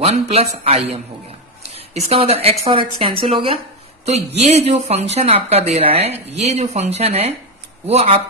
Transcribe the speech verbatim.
One plus I am हो गया। इसका मतलब x और x कैंसिल हो गया। तो ये जो फंक्शन आपका दे रहा है, ये जो फंक्शन है वो आप